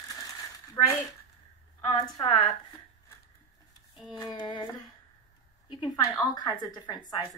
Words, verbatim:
right on top, and you can find all kinds of different sizes